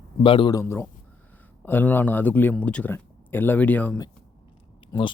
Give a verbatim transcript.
Bad word வந்துடும். அதனால் நான் அதுக்குள்ளேயே முடிச்சுக்கிறேன் எல்லா வீடியோவுமே.